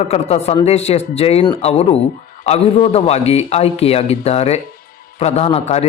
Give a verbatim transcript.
ಪತ್ರಕರ್ತ ಸಂದೇಶ್ ಎಸ್ ಜೈನ್ ಅವರು ಅವಿರೋಧವಾಗಿ ಆಯ್ಕೆಯಾಗಿದ್ದಾರೆ. ಪ್ರಧಾನ ಕಾರ್ಯ